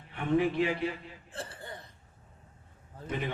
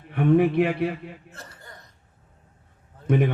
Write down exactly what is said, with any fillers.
हमने किया क्या? मैंने